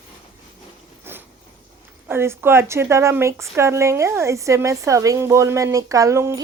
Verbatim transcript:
और इसको अच्छी तरह मिक्स कर लेंगे। इसे मैं सर्विंग बोल में निकाल लूँगी।